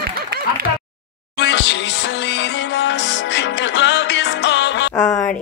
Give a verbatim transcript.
আর